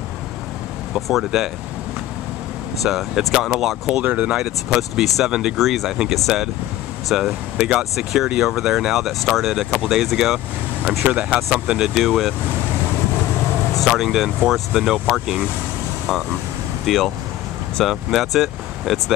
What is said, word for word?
before today. So it's gotten a lot colder tonight. It's supposed to be seven degrees, I think it said. So they got security over there now that started a couple days ago. I'm sure that has something to do with starting to enforce the no parking um, deal. So that's it. It's the